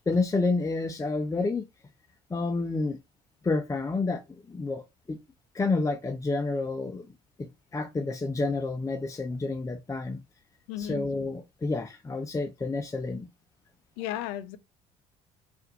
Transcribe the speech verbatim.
Penicillin is uh, very um, profound. That well, it kind of like a general. It acted as a general medicine during that time. Mhm. So yeah, I would say penicillin. Yeah,